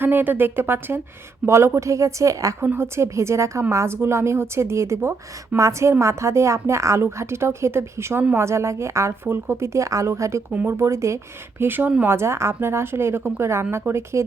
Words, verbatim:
এখানে এটা দেখতে পাচ্ছেন বলক উঠে গেছে। এখন হচ্ছে ভেজে রাখা মাছগুলো আমি হচ্ছে দিয়ে দেব। মাছের মাথা দিয়ে আপনি আলু ঘাটিটাও খেতে ভীষণ মজা লাগে, আর ফুলকপি দিয়ে আলু ঘাটি কুমড়ো বড়ি দিয়ে ভীষণ মজা। আপনারা আসলে এরকম করে রান্না করে খেয়ে